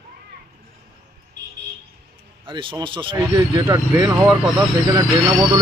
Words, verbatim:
আর এই সমস্যা এই যে যেটা ড্রেন হওয়ার কথা সেখানে ড্রেনের বদলে